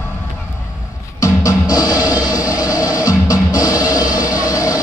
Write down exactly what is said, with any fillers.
(no speech)